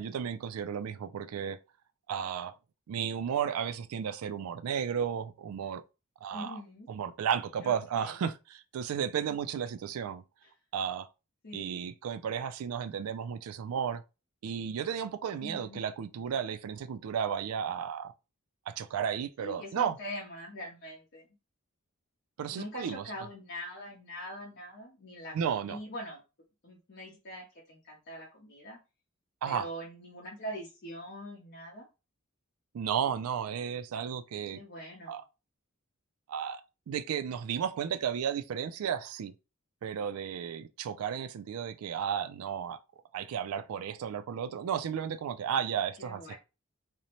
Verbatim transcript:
Yo también considero lo mismo porque, ah, mi humor a veces tiende a ser humor negro, humor, ah, Ujú. humor blanco capaz, ah, Okey. entonces depende mucho de la situación, ah, Sí. y con mi pareja sí nos entendemos mucho ese humor, y yo tenía un poco de miedo que Ujú. la cultura, la diferencia de cultura vaya a a chocar ahí, Sí, pero que sea un no, tema realmente. pero sí ¿Nunca ha pudimos, chocado en nada, en nada, nada? Ni en la no, no, comida. Bueno, tú tú me dijiste que te encanta la comida, ajá, pero en ninguna tradición, en nada. no, no, es algo Qué que, bueno. ah Ah, de que nos dimos cuenta que había diferencias, sí, pero de chocar en el sentido de que, ah, no, ah, hay que hablar por esto, hablar por lo otro. No, simplemente como que, ah, ya, esto es Qué así. bueno.